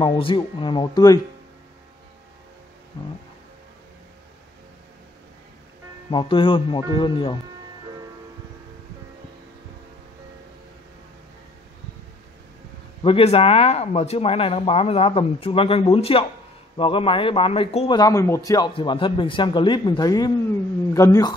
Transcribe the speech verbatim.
màu dịu, màu tươi. Đó. Màu tươi hơn, màu tươi hơn nhiều. Với cái giá mà chiếc máy này nó bán với giá tầm loanh quanh bốn triệu, và cái máy bán máy cũ với giá mười một triệu, thì bản thân mình xem clip mình thấy gần như